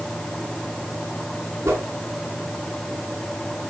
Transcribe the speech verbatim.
(no speech)